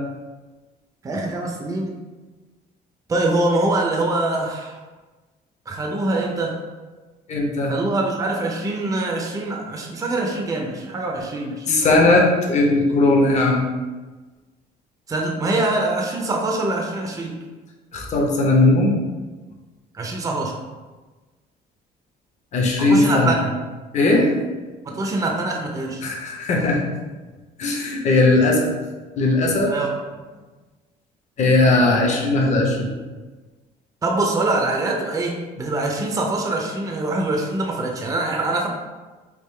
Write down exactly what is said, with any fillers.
في اخر خمس سنين. طيب هو ما هو اللي هو خدوها امتى؟ امتى؟ خدوها مش عارف عشرين عشرين مش فاكر عشرين كام، عشرين حاجه وعشرين سنة الكورونا يا عم. سنة ما هي ألفين وتسعتاشر ل ألفين وعشرين. اختار سنة منهم. ألفين وتسعتاشر. عشرين سنة. ايه؟ ما تقولش انها اتنقل ما تقولش. هي للأسف للأسف هي عشرين واحد وعشرين. طب بص هقول لك على حاجه، بتبقى ايه؟ بتبقى ألفين وتسعتاشر ألفين وواحد وعشرين ده ما فرقتش، يعني انا انا